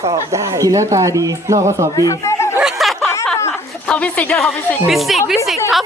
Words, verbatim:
ตอบได้กินแล้วตาดีนอกก็สอบดีทำฟิสิกส์ด้วยทำฟิสิกส์ฟิสิกส์ฟิสิกส์